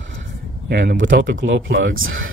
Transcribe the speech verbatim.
And without the glow plugs,